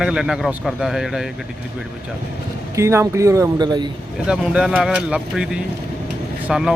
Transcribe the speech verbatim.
ਲਾਈਨਾਂ ਕ੍ਰਾਸ ਕਰਦਾ ਹੈ ਜਿਹੜਾ ਇਹ ਗੱਡੀ ਦੀ ਲਪੇਟ ਵਿੱਚ ਆ ਗਈ। ਕੀ ਨਾਮ ਕਲੀਅਰ ਹੋਇਆ ਮੁੰਡੇ ਦਾ ਜੀ? ਇਹਦਾ ਮੁੰਡੇ ਦਾ ਨਾਮ ਹੈ ਲਵਪ੍ਰੀਤ ਜੀ, ਸਨ